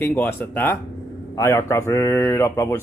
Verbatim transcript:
Quem gosta, tá? Aí a caveira pra você.